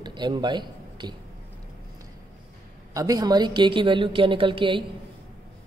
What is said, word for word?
M bye के। अभी हमारी के की वैल्यू क्या निकल के आई,